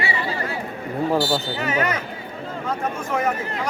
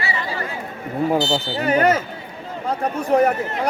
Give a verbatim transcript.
ঘুম পাড়ার পাশে ঘুম পাড়া